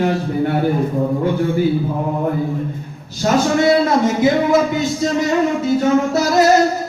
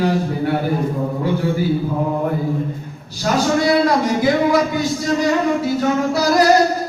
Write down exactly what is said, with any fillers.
যদি ভয় শাসনের নামে কেউ পিছছে মেহনতি জনতারে